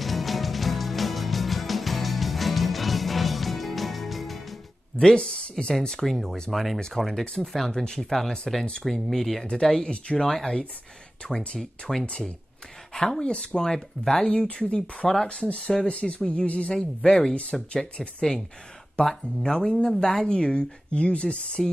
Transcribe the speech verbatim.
This is Endscreen Noise. My name is Colin Dixon, founder and chief analyst at Endscreen Media, and today is July eighth, twenty twenty. How we ascribe value to the products and services we use is a very subjective thing, but knowing the value users see